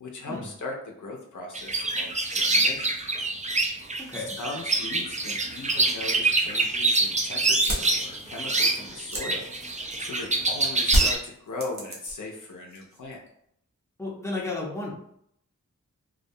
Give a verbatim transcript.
which helps Hmm. start the growth process called germination. Okay. Some seeds can even notice changes in temperature or chemicals in the soil, so they only start to grow when it's safe for a new plant. Well, then I got a one.